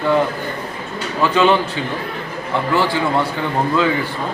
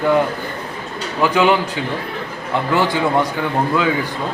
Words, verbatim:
একটা প্রচলন ছিল, আগ্রহ ছিল, মাঝখানে বন্ধ হয়ে গেছিল।